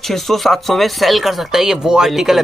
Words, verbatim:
छह सौ सात सौ में सेल कर सकता है। ये वो आर्टिकल है